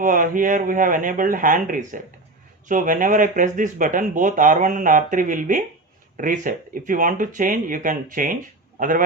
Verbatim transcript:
uh, here we have enabled hand reset. So whenever I press this button, both R one and R three will be reset. If you want to change, you can change. Otherwise